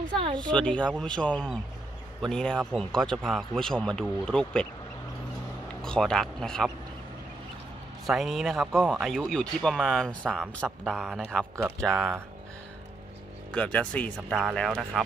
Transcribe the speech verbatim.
สวัสดีครับคุณผู้ชมวันนี้นะครับผมก็จะพาคุณผู้ชมมาดูลูกเป็ดคอดักนะครับไซส์นี้นะครับก็อายุอยู่ที่ประมาณสามสัปดาห์นะครับเกือบจะเกือบจะสี่สัปดาห์แล้วนะครับ